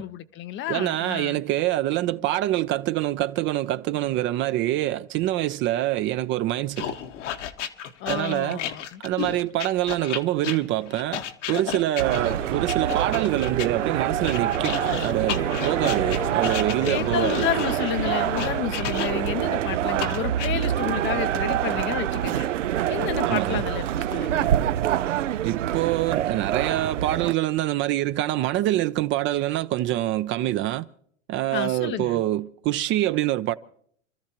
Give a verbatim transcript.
பிடிக்கலைங்களா? ஏன்னா, எனக்கு அதுல இந்த பாடங்கள் கத்துக்கணும், கத்துக்கணும், கத்துக்கணுங்கிற மாரி சின்ன வயசுல எனக்கு ஒரு மைண்ட் செட். அதனால அந்த மாரி படங்கள்லாம் எனக்கு ரொம்ப விரும்பி பார்ப்பேன். ஒரு சில ஒரு சில பாடல்கள் வந்து அப்படியே மனசுல நிக்கும். அது போகாது. அது எளிதா என்ன போகாது. உதாரணம் சொல்லுங்களேன், உதாரணம் சொல்லுங்களேன். நீங்க எந்தெந்த பாட்டெல்லாம் கேட்க ஒரு பிளேலிஸ்ட் உங்களுக்காக இப்ப ரெடி பண்றீங்கன்னு வச்சுக்கங்க. எந்தெந்த பாட்டெல்லாம் அதுல இருக்கு? இப்போ நெறைய பாடல்கள் வந்து அந்த மாரி இருக்கு. ஆனா மனதில் நிற்கும் பாடல்கள்னா கொஞ்சம் கம்மி தான். அ ஆ இப்போ சொல்லுங்க. "குஷி" அப்படின்னு ஒரு படம்